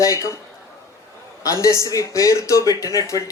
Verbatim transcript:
అందేశ్రీ పేరుతో పెట్టినటువంటి